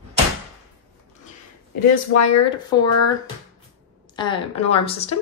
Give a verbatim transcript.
It is wired for um, an alarm system.